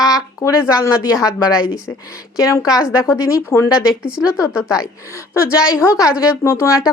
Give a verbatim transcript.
আক করে জানলা দিয়ে হাত বাড়াই দিছে। কিরম কাজ দেখো, তিনি ফোনটা দেখতেছিল তো তো তাই। তো যাই হোক, আজকে নতুন একটা